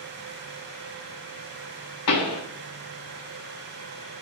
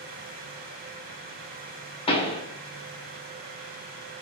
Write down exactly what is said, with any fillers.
(no speech)